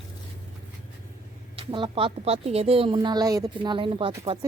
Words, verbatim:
நல்லா பார்த்து பார்த்து எது முன்னால் எது பின்னாலேன்னு பார்த்து பார்த்து